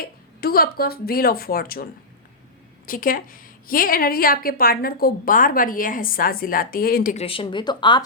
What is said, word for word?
Two of cups, wheel of Fortune, ठीक है। ये एनर्जी आपके पार्टनर को बार बार ये एहसास दिलाती है इंटीग्रेशन में, तो आप